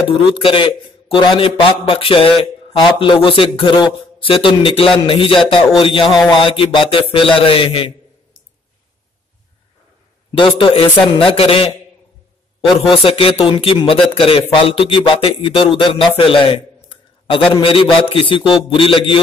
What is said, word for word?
दुरूद करे, कुरान पाक बख्शा है, आप लोगों से घरों से तो निकला नहीं जाता और यहाँ वहां की बातें फैला रहे हैं। दोस्तों ऐसा न करें और हो सके तो उनकी मदद करें, फालतू की बातें इधर उधर न फैलाएं। अगर मेरी बात किसी को बुरी लगी हो